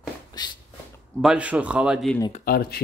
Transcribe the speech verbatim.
большой холодильник Арчи